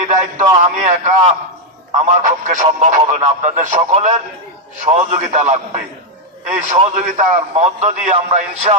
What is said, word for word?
দায়িত্ব আমি একা আমার পক্ষে সম্ভব হবে না, আপনাদের সকলের সহযোগিতা লাগবে। এই সহযোগিতার মধ্য দিয়ে আমরা ইনশাআল্লাহ